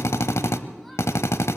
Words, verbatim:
(no speech)